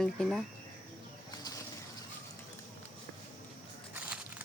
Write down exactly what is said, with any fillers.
কিনা।